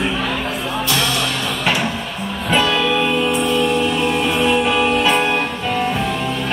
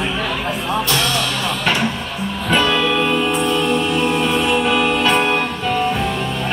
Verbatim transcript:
(no speech)